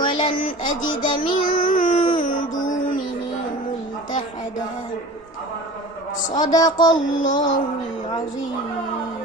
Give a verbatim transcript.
ولن أجد من دونه ملتحدا صدق الله العظيم